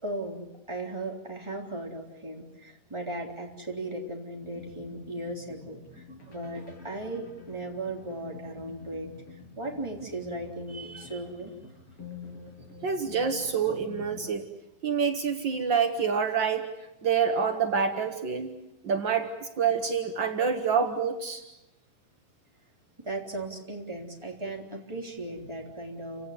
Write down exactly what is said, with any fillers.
Oh, I heard, I have heard of him. My dad actually recommended him years ago, but I never got around to it. What makes his writing so good? He's just so immersive. He makes you feel like you're right there on the battlefield, the mud squelching under your boots. That sounds intense. I can appreciate that kind of